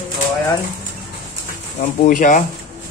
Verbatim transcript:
So, ayan. Yan po siya.